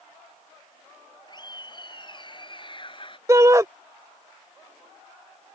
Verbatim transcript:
Philip!